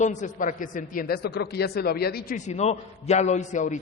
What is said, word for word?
Entonces, para que se entienda, esto creo que ya se lo había dicho y si no, ya lo hice ahorita.